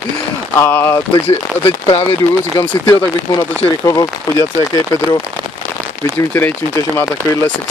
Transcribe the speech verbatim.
A takže a teď právě jdu, říkám si, tyjo, tak bych mohl natočit rychlovok, podívat se, jaký je Pedro vyťutěnej, tím, že má takovýhle